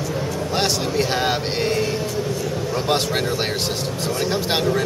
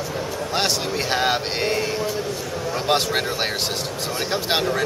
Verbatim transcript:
Lastly, we have a robust render layer system. So when it comes down to render